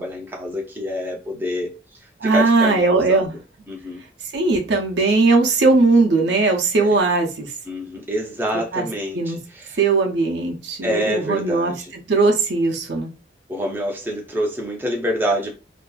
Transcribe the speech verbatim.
trabalhar em casa, que é poder ficar de Ah, perna é o é o cruzada. Uhum. sim, e também é o seu mundo, né, é o seu oásis. Uhum, Você tá, assim, no exatamente. seu ambiente, né, É o home office verdade. trouxe isso, né. O home office ele trouxe muita liberdade